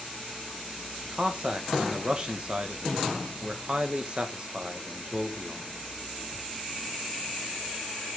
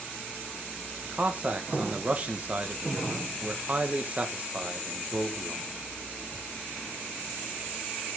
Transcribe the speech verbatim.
Cossacks on the Russian side of it were highly satisfied and jovial.